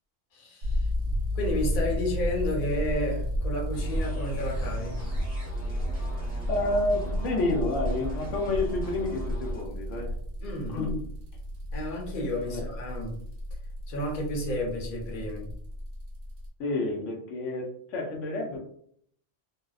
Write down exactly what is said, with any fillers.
Quindi mi stavi dicendo che con la cucina come te la cavi? Eh, benino, dai, abbiamo detto i primi di questi secondi, sai? Mm. Eh, ma anche io mi sa, Eh, eh, sono anche più semplici i primi. sì, perché, cioè, sembrerebbe